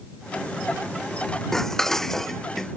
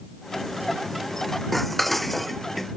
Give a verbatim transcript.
(no speech)